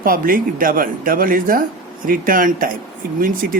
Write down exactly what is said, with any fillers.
public double. Double is the return type. It means it is